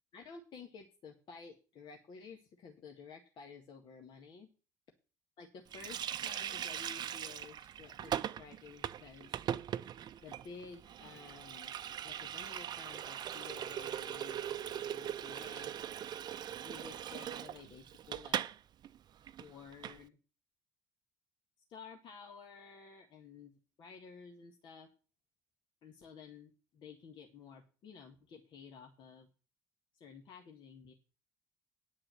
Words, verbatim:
I don't think it's the fight directly, it's because the direct fight is over money. Like, the first time the W-B-O stri the strikers says the big, um, representative firms like CAA, they basically, like, poured star power and writers and stuff, and so then they can get more, you know, get paid off of certain packaging.